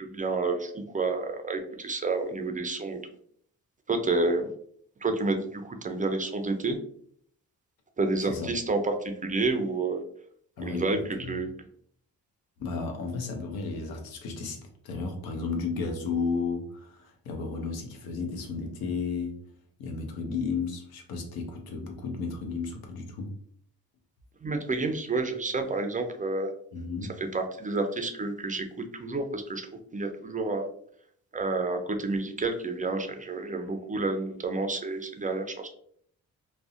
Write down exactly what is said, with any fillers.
bien fou quoi, à écouter ça au niveau des sons et tout. Toi, toi tu m'as dit du coup t'aimes bien les sons d'été. T'as des C'est ça. artistes en particulier ou euh, Alors, une les, vibe que tu... bah, en vrai, c'est à peu près les artistes que je t'ai cités tout à l'heure. Par exemple, du Gazo. Il y a Werenoi aussi qui faisait des sons d'été. Il y a Maître Gims. Je sais pas si t'écoutes beaucoup de Maître Gims ou pas du tout. Maître Gims, tu vois, je- ça par exemple, euh, ça Mhm. fait partie des artistes que, que j'écoute toujours parce que je trouve qu'il y a toujours un, un- un côté musical qui est bien. J'ai- j'ai- J'aime beaucoup là, notamment ces, ces dernières chansons.